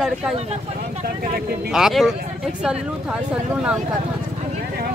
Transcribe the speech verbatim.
लड़का ही आप एक, एक सल्लू था, सल्लू नाम का था।